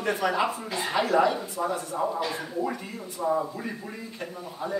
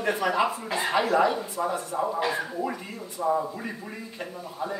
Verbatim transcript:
Jetzt mein absolutes Highlight, und zwar das ist auch aus dem Oldie, und zwar Bully Bully, kennen wir noch alle.